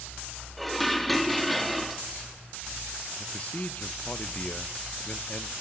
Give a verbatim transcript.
The proceeds of Paul de Beer will end